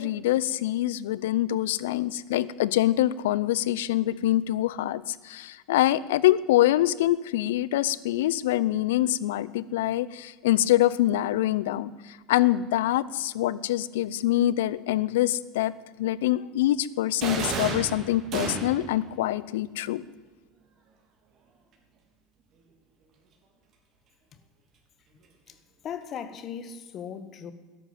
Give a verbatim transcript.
reader sees within those lines, like a gentle conversation between two hearts. I, I think poems can create a space where meanings multiply instead of narrowing down. And that's what just gives me their endless depth, letting each person discover something personal and quietly true. That's actually so true.